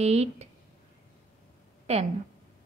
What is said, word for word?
eight, ten.